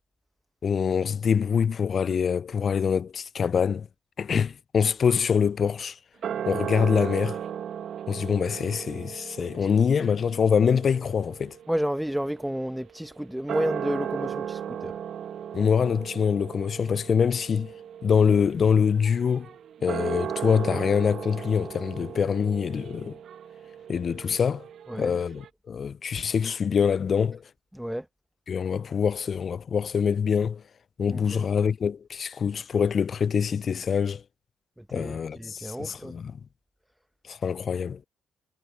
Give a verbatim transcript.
On se débrouille pour aller, euh, pour aller dans notre petite cabane. On se pose sur le porche. On regarde la mer. On se dit, bon, bah, c'est, c'est, c'est- on y est maintenant, tu vois, on va même pas y croire, en fait. Moi j'ai envie, j'ai envie qu'on ait petit scooter, moyen de locomotion, petit scooter. On aura notre petit moyen de locomotion parce que même si dans le, dans le duo, euh, toi, t'as rien accompli en termes de permis et de, et de tout ça, Ouais, euh, euh, tu sais que je suis bien là-dedans, ouais, que on va pouvoir se, on va pouvoir se mettre bien, on ok. bougera avec notre petit scoot, je pourrais te le prêter si t'es sage, Bah, t'es, euh, t'es, t'es un ça ouf, sera, toi. ça sera incroyable.